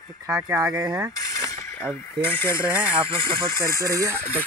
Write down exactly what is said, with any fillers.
खा के आ गए हैं, अब गेम खेल रहे हैं। आप लोग सपोर्ट करते रहिए।